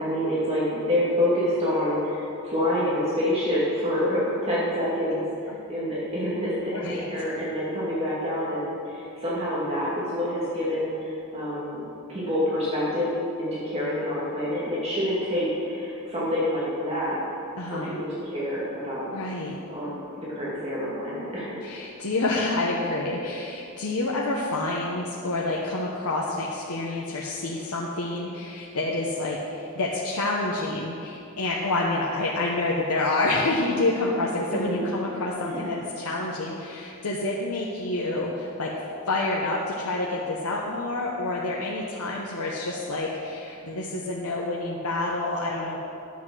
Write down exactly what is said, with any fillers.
I mean, it's like they're focused on flying in a spaceship for ten seconds in the in the in the air and then coming back down, and somehow that is what has given, um, people perspective into caring about our planet, and it shouldn't take something like that for Uh-huh. people to care about, Right. um, the current state of our planet. Do you I agree. Do you ever find or, like, come across an experience or see something that is, like that's challenging and well, I mean, I I know that there are. You do come across things, so when you come across something that's challenging, does it make you, like, fired up to try to get this out more? Or are there any times where it's just like, "This is a no winning battle, I don't know